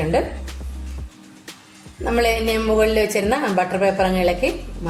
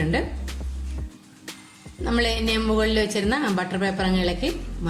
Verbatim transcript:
ഉണ്ട്. നമ്മൾ മുകളിൽ വെച്ചിരുന്ന ബട്ടർ പേപ്പർ അങ്ങ് ഇളക്കി